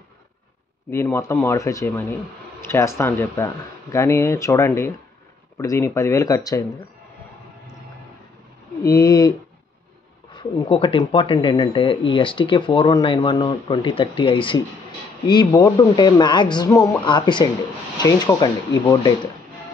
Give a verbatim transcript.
దీన్ని మొత్తం మోడిఫై చేయమని చేస్తా అని చెప్పా. కానీ చూడండి ఇప్పుడు దీనికి పదివేలు ఖర్చు అయింది. ఈ ఇంకొకటి ఇంపార్టెంట్ ఏంటంటే ఈ STK four one nine one twenty thirty IC ఈ బోర్డు ఉంటే మ్యాక్సిమం ఆపేసేయండి, చేయించుకోకండి ఈ బోర్డు అయితే.